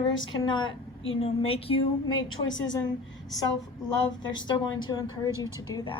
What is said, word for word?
cannot, you know, make you make choices and self-love. They're still going to encourage you to do that.